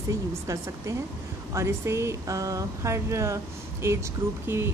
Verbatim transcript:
से यूज़ कर सकते हैं और इसे हर एज ग्रुप की